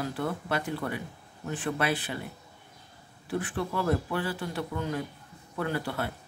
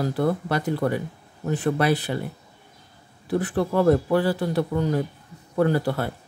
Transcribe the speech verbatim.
সিদ্ধান্ত বাতিল করেন উনিশশো বাইশ সালে। তুরস্ক কবে প্রজাতন্ত্রে পরিণত হয়?